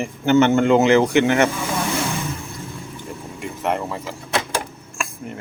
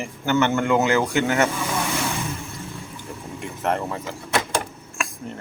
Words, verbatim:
น้ำมันมันลงเร็วขึ้นนะครับเดี๋ยวผมดึงสายออกมาก่อน